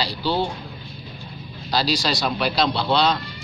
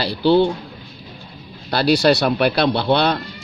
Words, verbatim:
Itu tadi saya sampaikan bahwa